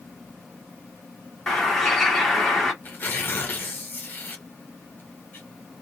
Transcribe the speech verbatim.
(no speech)